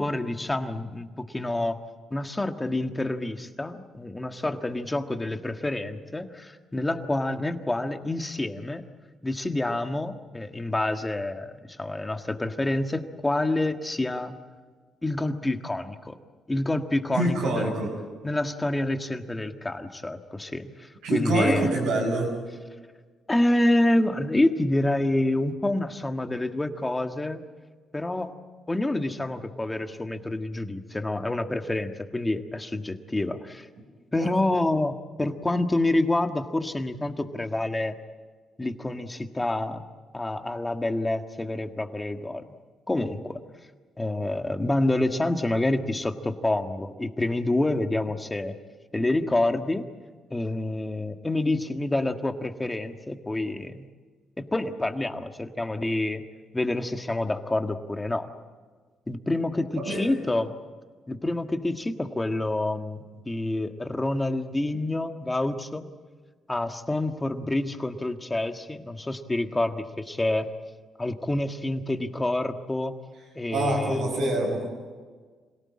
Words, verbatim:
diciamo un pochino una sorta di intervista, una sorta di gioco delle preferenze nella quale, nel quale insieme decidiamo, eh, in base diciamo, alle nostre preferenze, quale sia il gol più iconico, il gol più iconico, più iconico. Del, nella storia recente del calcio, ecco sì. Quindi, più iconico che bello. Eh, guarda, io ti direi un po' una somma delle due cose, però ognuno diciamo che può avere il suo metodo di giudizio, no? È una preferenza, quindi è soggettiva. Però per quanto mi riguarda, forse ogni tanto prevale l'iconicità a- alla bellezza vera e propria del gol. Comunque, eh, bando alle ciance, magari ti sottopongo i primi due, vediamo se te li ricordi, e, e mi dici, mi dai la tua preferenza e poi, e poi ne parliamo, cerchiamo di vedere se siamo d'accordo oppure no. Il primo che ti cito, il primo che ti cito è quello di Ronaldinho Gaucho a Stamford Bridge contro il Chelsea. Non so se ti ricordi, fece alcune finte di corpo e Ah, confermo.